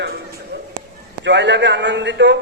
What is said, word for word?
জয়লাভে আনন্দিত।